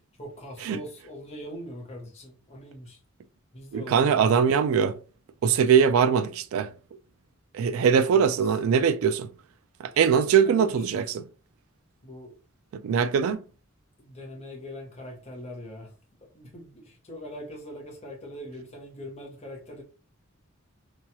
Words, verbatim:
Çok kaslı ol- olunca yanılmıyor mu kardeşim? O neymiş? Biz de Kanka olabilir. adam yanmıyor. O seviyeye varmadık işte. He- hedef orası lan. Ne bekliyorsun? Ya en az Juggernaut olacaksın. Bu Ne hakkında? denemeye gelen karakterler ya. Çok alakasız alakasız karakterler geliyor. Bir tane görünmez bir karakter